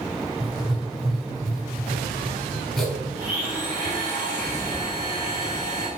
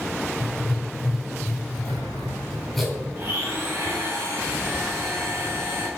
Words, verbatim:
(no speech)